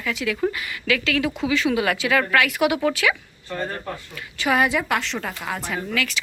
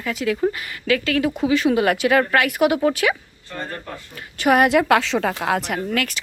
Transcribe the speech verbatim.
দেখাচ্ছি, দেখুন দেখতে কিন্তু খুবই সুন্দর লাগছে। এটার প্রাইস কত পড়ছে? ছয় হাজার পাঁচশো টাকা। আচ্ছা, নেক্সট